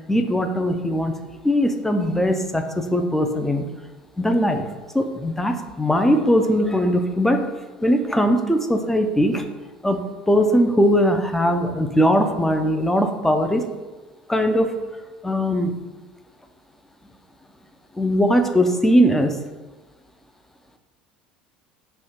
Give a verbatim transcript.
eat whatever he wants. He is the best successful person in the life. So that's my personal point of view. But when it comes to society, a person who uh, have a lot of money, a lot of power is kind of um, watched or seen as